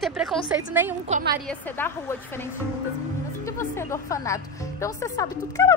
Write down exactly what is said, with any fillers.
ter preconceito nenhum com a Maria ser da rua, diferente de muitas meninas, porque você é do orfanato. Então você sabe tudo que ela